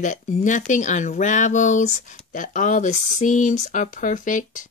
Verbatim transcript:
that nothing unravels, that all the seams are perfect.